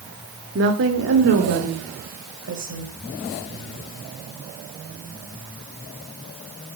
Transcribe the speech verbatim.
Nothing and nobody, I see.